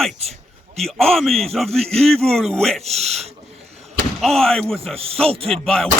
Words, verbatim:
Fight the armies of the evil witch. I was assaulted by one